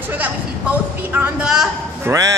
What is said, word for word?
Make sure that we keep both feet on the ground.